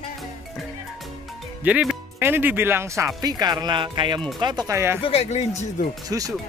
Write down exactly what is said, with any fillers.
Jadi ini dibilang sapi karena kayak muka atau kayak? Itu kayak kelinci tuh. Susu.